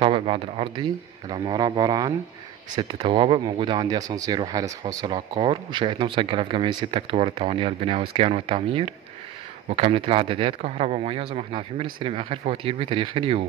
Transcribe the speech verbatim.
طابق بعد الأرضي. العمارة عبارة عن ست طوابق، موجودة عندي أسانسير وحارس خاص للعقار، وشقتنا مسجلة في جمعية ستة أكتوبر التعاونية للبناء والإسكان والتعمير، وكاملة العدادات كهرباء ومية زي ما احنا عارفين بنستلم آخر فواتير بتاريخ اليوم.